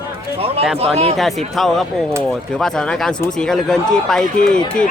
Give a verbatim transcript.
แต้มตอนนี้แค่สิบเท่าครับโอ้โหถือว่าสถานการณ์สูสีกันเหลือเกินที่ไปที่ที่